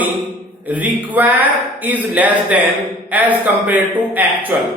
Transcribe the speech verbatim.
require is less than as compared to actual.